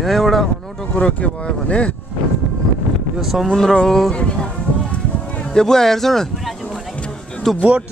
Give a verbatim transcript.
यहाँ एउटा अनौठो कुरो के भयो भने यो समुद्र हो। ए बुवा हेर्छ न त्यो बोट